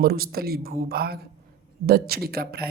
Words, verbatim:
मरुस्थलीय भूभाग, दक्षिणी का